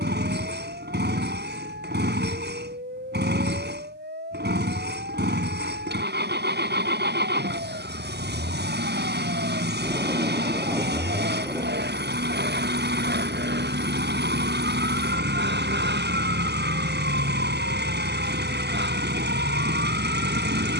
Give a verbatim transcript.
(no speech)